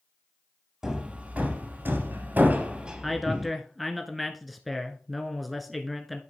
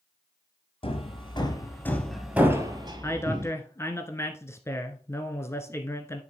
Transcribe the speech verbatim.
Hi, doctor. I'm not the man to despair. No one was less ignorant than